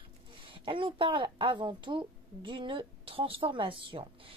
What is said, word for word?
Elle nous parle avant tout d'une transformation.